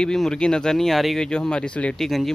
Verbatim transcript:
भी मुर्गी नज़र नहीं आ रही है जो हमारी स्लेटी गंजी